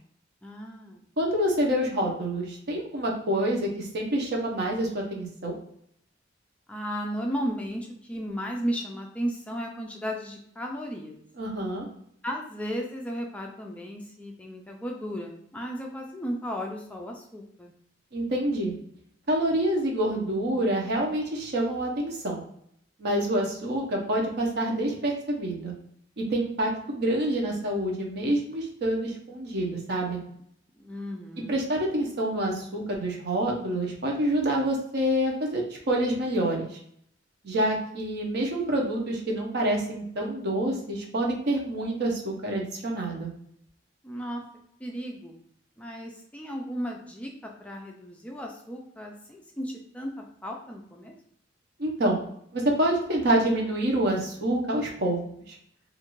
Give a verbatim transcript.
Ah, quando você vê os rótulos, tem alguma coisa que sempre chama mais a sua atenção? Ah, normalmente o que mais me chama a atenção é a quantidade de calorias. Aham. Às vezes eu reparo também se tem muita gordura, mas eu quase nunca olho só o açúcar. Entendi. Calorias e gordura realmente chamam a atenção, mas o açúcar pode passar despercebido e tem impacto grande na saúde, mesmo estando escondido, sabe? E Uhum. prestar atenção no açúcar dos rótulos pode ajudar você a fazer escolhas melhores, já que mesmo produtos que não parecem tão doces podem ter muito açúcar adicionado. Nossa, que perigo! Mas tem alguma dica para reduzir o açúcar sem sentir tanta falta no começo? Então, você pode tentar diminuir o açúcar aos poucos.